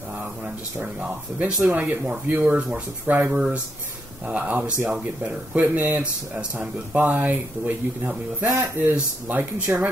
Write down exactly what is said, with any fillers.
uh, when I'm just starting off. Eventually, when I get more viewers, more subscribers, uh, obviously I'll get better equipment as time goes by. The way you can help me with that is like and share my